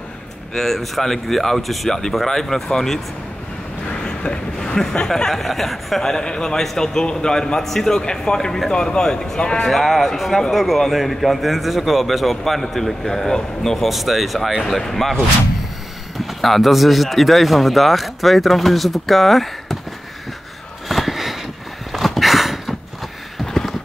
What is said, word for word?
De, waarschijnlijk die oudjes, ja, die begrijpen het gewoon niet. Hij dacht echt dat wij stelt doorgedraaid, maar het ziet er ook echt fucking retarded uit. Ik snap het, ja, ik snap het ook wel aan de ene kant. En het is ook wel best wel apart natuurlijk, uh, nog wel steeds eigenlijk. Maar goed. Nou, dat is dus het idee van vandaag. Twee trampolines op elkaar.